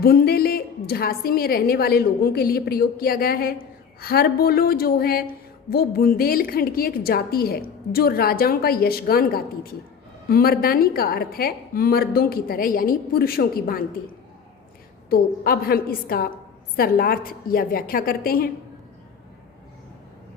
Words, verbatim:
बुंदेले झांसी में रहने वाले लोगों के लिए प्रयोग किया गया है। हरबोलो जो है वो बुंदेलखंड की एक जाति है जो राजाओं का यशगान गाती थी। मर्दानी का अर्थ है मर्दों की तरह यानी पुरुषों की भांति। तो अब हम इसका सरलार्थ या व्याख्या करते हैं।